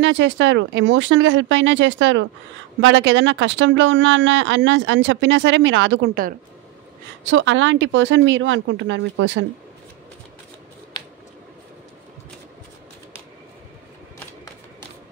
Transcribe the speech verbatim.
అయినా చేస్తారు, ఎమోషనల్గా హెల్ప్ అయినా చేస్తారు, వాళ్ళకి ఏదైనా కష్టంలో ఉన్నా అన్న అన్న అని చెప్పినా సరే మీరు ఆదుకుంటారు. సో అలాంటి పర్సన్ మీరు అనుకుంటున్నారు మీ పర్సన్.